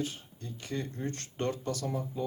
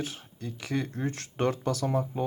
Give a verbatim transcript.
iki, üç, dört basamaklı